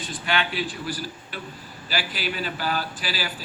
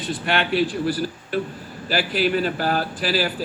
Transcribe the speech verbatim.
package. It was new. That came in about ten after